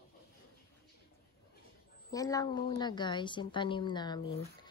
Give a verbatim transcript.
Yan lang muna guys, yung tanim namin.